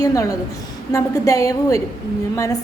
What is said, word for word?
എന്നുള്ളത് നമുക്ക് ദയവ് വരും, മനസ്സ്